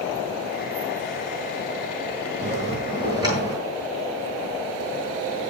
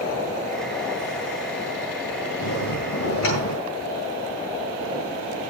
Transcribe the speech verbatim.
(no speech)